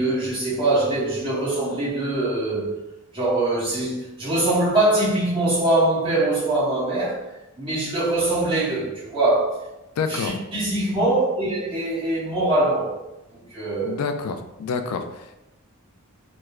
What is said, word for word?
Heu, je sais pas, je vais je vais ressembler de, heu, genre, heu, c'est je ressemble pas typiquement soit à mon père ou soit à ma mère, mais je leur ressemble les deux, tu vois? D'accord. Physiquement et et et moralement, donc heu D'accord, d'accord.